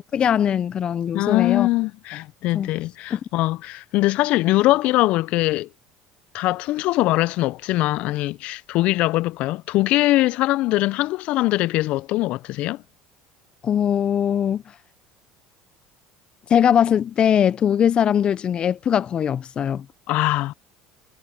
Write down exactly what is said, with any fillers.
예쁘게 하는 그런 요소예요. 아, 그래서 네네. 와, 근데 사실 유럽이라고 이렇게 다 퉁쳐서 말할 수는 없지만, 아니, 독일이라고 해볼까요? 독일 사람들은 한국 사람들에 비해서 어떤 것 같으세요? 어, 제가 봤을 때 독일 사람들 중에 F가 거의 없어요. 아,